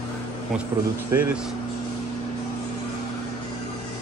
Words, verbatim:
com os produtos deles.